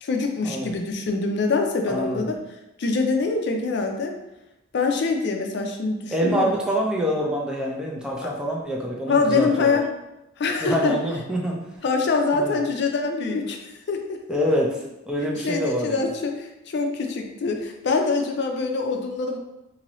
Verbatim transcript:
Çocukmuş gibi Anladım. düşündüm. Nedense ben onda da. Anladım. Cüce de ne yiyecek herhalde? Ben şey diye mesela şimdi Elma, armut düşünüyorum. falan mı yiyorlar ormanda yani? Benim tavşan falan mı yakalayıp onu mu Ha benim kızartıyorlar? hayal. Yani onu Tavşan zaten evet. cüceden büyük. Evet. Öyle bir şey de var Şeydekiler yani. çok, çok küçüktü. Ben de acaba böyle odunları